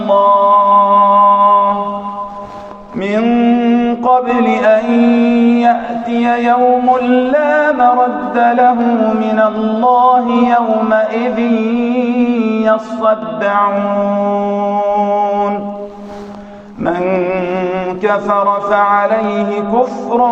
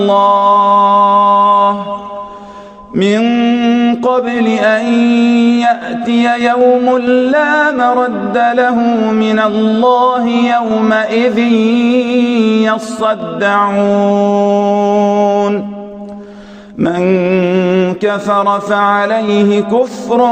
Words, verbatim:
الله من قبل أن يأتي يوم لا مرد له من الله يومئذ يصدعون من كفر فعليه كفر